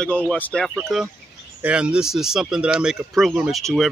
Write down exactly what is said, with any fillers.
I go to West Africa, and this is something that I make a pilgrimage to every